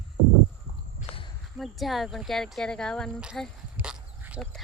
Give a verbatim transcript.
મજા આવે, પણ ક્યારેક ક્યારેક આવવાનું થાય તો